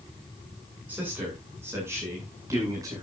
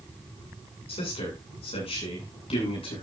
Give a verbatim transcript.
"Sister," said she, giving it to